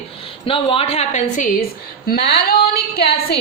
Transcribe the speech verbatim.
Now what happens is malonic acid